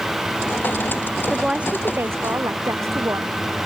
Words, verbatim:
The boys took the baseball left Ducks to one.